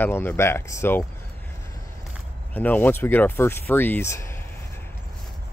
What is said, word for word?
on their backs. So I know once we get our first freeze,